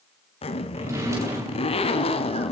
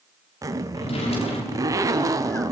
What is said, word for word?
(no speech)